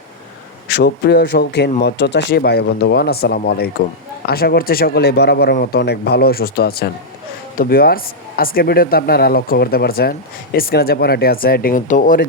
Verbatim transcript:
সুপ্রিয় শৌখিন মৎস্য চাষী ভাই বন্ধুগণ, আসসালামু আলাইকুম। আশা করছি সকলে বরাবরের মতো অনেক ভালো ও সুস্থ আছেন। তো ভিউয়ার্স, আজকের ভিডিওতে আপনারা লক্ষ্য করতে পারছেন স্ক্রিনে যে পণ্যটি আছে এটি কিন্তু